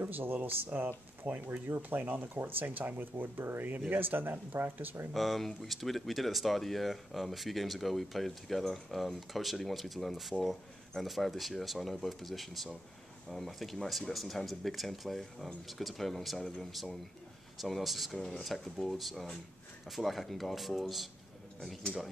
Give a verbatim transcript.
There was a little uh, point where you were playing on the court at the same time with Woodbury. Have yeah. you guys done that in practice very much? Um, we, we, did, we did it at the start of the year. Um, a few games ago we played together. Um, Coach said he wants me to learn the four and the five this year, so I know both positions. So um, I think you might see that sometimes in Big Ten play. Um, it's good to play alongside of them. Someone, someone else is going to attack the boards. Um, I feel like I can guard fours, and he can guard.